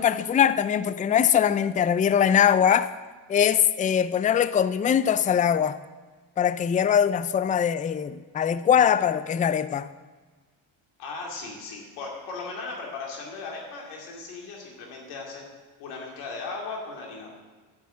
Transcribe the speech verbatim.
particular también, porque no es solamente hervirla en agua, es eh, ponerle condimentos al agua para que hierva de una forma de, eh, adecuada para lo que es la arepa. Ah, sí, sí. Por, por lo menos la preparación de la arepa es sencilla, simplemente haces una mezcla de agua con la harina